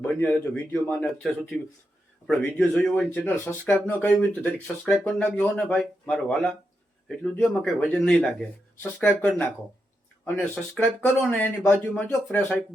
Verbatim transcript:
બન્યા રહેજો વિડીયોમાં. અને અત્યાર સુધી આપણે વિડીયો જોયો હોય ચેનલ સબસ્ક્રાઈબ ન કર્યું હોય તો દરેક સબસ્ક્રાઈબ કરી નાખજો ને ભાઈ મારો વાલા. એટલું જો એમાં કંઈ વજન નહીં લાગે, સબસ્ક્રાઈબ કરી નાખો. અને સબસ્ક્રાઈબ કરો ને એની બાજુમાં જો ફ્રેશ